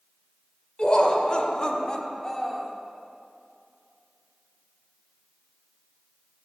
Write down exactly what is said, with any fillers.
(no speech)